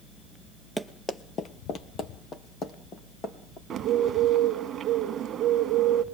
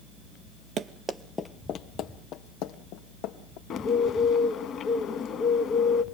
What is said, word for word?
(no speech)